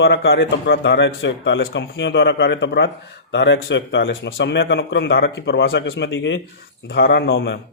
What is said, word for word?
द्वारा कारित अपराध धारा एक सौ इकतालीस, कंपनियों द्वारा कारित अपराध धारा एक सौ इकतालीस में। सम्यक अनुक्रम धारक की परिभाषा किसमें दी गई? धारा नौ में।